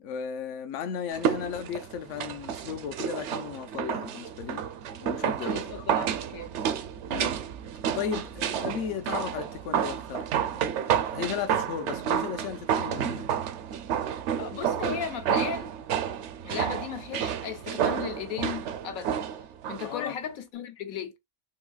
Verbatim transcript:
آه، مع انه يعني انا لعبي يختلف عن اسلوبه وكذا، لكن هو طلع بالنسبه لي. طيب ابي اتعرف على التايكوندو اكثر. هي ثلاث شهور بس، وش الاشياء اللي تتعلمها؟ بص هي مبدئيا اللعبه دي ما فيهاش اي استخدام للايدين ابدا، انت كل حاجه بتستخدم رجليك.